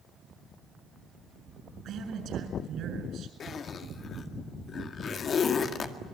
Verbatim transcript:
I have an attack of nerves.